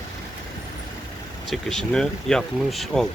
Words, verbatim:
çıkışını yapmış olduk.